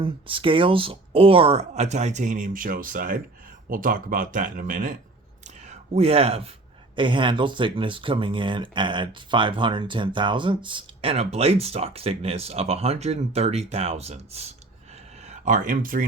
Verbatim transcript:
scales or a titanium show side. We'll talk about that in a minute. We have a handle thickness coming in at five hundred ten thousandths and a blade stock thickness of one hundred thirty thousandths. Our M three